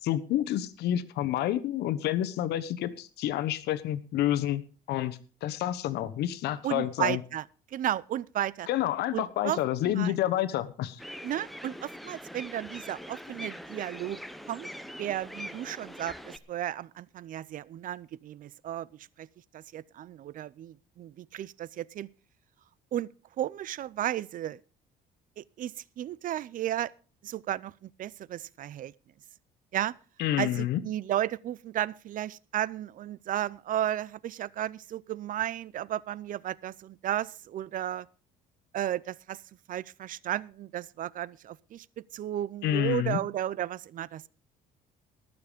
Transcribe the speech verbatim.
so gut es geht vermeiden und wenn es mal welche gibt, die ansprechen, lösen und das war's dann auch. Nicht nachtragend Und sein. weiter, genau, und weiter. Genau, Und einfach weiter. Das Leben geht oftmals ja weiter. ne, und oftmals, wenn dann dieser offene Dialog kommt, der, wie du schon sagtest vorher, am Anfang ja sehr unangenehm ist: „Oh, wie spreche ich das jetzt an?“ oder „Wie wie kriege ich das jetzt hin?“ Und komischerweise i ist hinterher sogar noch 'n besseres Verhältnis, ja? Also, Mhm. die Leute rufen dann vielleicht an und sagen: „Oh, da habe ich ja gar nicht so gemeint, aber bei mir war das und das“ oder, äh: „Das hast du falsch verstanden, das war gar nicht auf dich bezogen“ oder, Mhm. oder, oder was immer das